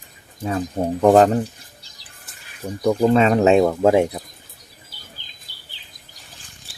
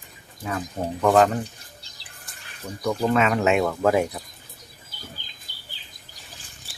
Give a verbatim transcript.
น้ำห่วงเพราะว่ามันฝนตกลงมามันไหลออกบ่ได้ครับ